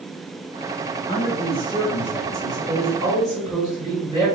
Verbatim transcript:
Under these circumstances, it is always supposed to be very